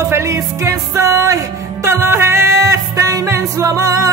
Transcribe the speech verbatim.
Feliz que soy, todo este inmenso amor.